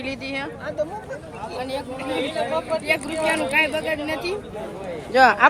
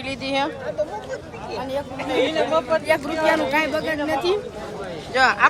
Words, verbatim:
લીધી હે અને એક રૂપિયાનું કાંઈ બગાડ નથી. જો